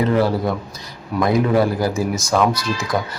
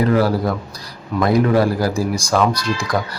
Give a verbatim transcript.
మైలురాలుగా మైలురాలుగా దీన్ని సాంస్కృతిక